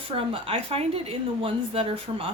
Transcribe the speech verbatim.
from, I find it in the ones that are from